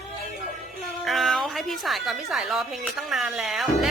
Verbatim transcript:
เอาให้พี่สายก่อนพี่สายรอเพลงนี้ตั้งนานแล้ว